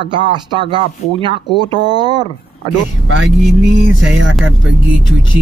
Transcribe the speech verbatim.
Astaga, astaga, punya kotor. Aduh. Okay, pagi ini saya akan pergi cuci